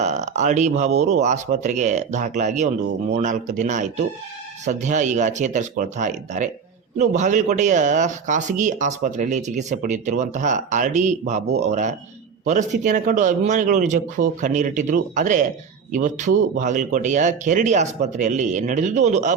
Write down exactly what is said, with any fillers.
R D Babu ಅವರು ಆಸ್ಪತ್ರೆಗೆ ದಾಖಲಾಗಿ ಒಂದು ಮೂರ್ನಾಲ್ಕು ದಿನ ಆಯಿತು. ಸದ್ಯ ಈಗ ಚೇತರಿಸಿಕೊಳ್ತಾ ಇದ್ದಾರೆ. ಇನ್ನು ಬಾಗಲಕೋಟೆಯ ಖಾಸಗಿ ಆಸ್ಪತ್ರೆಯಲ್ಲಿ ಚಿಕಿತ್ಸೆ ಪಡೆಯುತ್ತಿರುವಂತಹ ಆರ್ ಡಿ ಬಾಬು ಅವರ ಪರಿಸ್ಥಿತಿಯನ್ನು ಕಂಡು ಅಭಿಮಾನಿಗಳು ನಿಜಕ್ಕೂ ಕಣ್ಣೀರಿಟ್ಟಿದ್ರು. ಆದರೆ ಇವತ್ತು ಬಾಗಲಕೋಟೆಯ ಕೆರಡಿ ಆಸ್ಪತ್ರೆಯಲ್ಲಿ ನಡೆದಿದ್ದು ಒಂದು